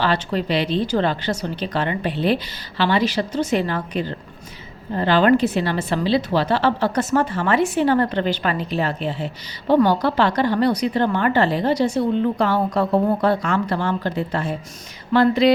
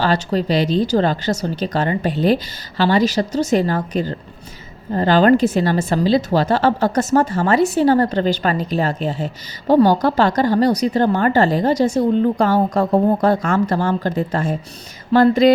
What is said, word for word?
आज कोई वैरी जो राक्षस होने के कारण पहले हमारी शत्रु सेना के रावण की सेना में सम्मिलित हुआ था, अब अकस्मात हमारी सेना में प्रवेश पाने के लिए आ गया है। वह मौका पाकर हमें उसी तरह मार डालेगा जैसे उल्लू काऊ का कौओं का काम तमाम कर देता है। मंत्री